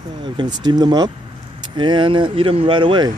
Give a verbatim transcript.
Uh, we can steam them up and uh, eat them right away.